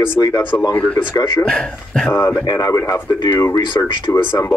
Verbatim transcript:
Obviously, that's a longer discussion, um, and I would have to do research to assemble